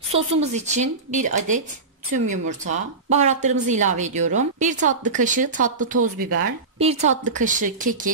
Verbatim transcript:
Sosumuz için bir adet tüm yumurta. Baharatlarımızı ilave ediyorum. bir tatlı kaşığı tatlı toz biber. bir tatlı kaşığı kekik.